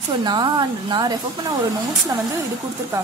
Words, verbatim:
So நான் நான் refer பண்ண ஒரு நோட்ஸில் வந்து இது கொடுத்துருக்காங்க.